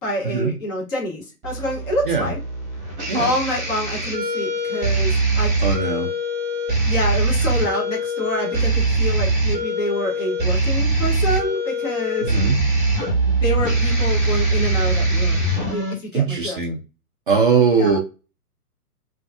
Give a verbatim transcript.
by a, Mhm. you know, Denny's. I was going, "It looks Yeah. fine." All night long, I couldn't sleep because I Oh, no. yeah, it was so loud next door. I think I could feel like maybe they were a working person because Mhm. there were people going in and out of that room, i if you get my drift. Interesting. Yeah. Oh.